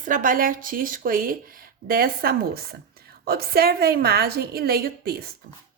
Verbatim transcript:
trabalho artístico aí dessa moça. Observe a imagem e leia o texto.